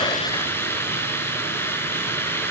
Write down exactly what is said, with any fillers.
(no speech)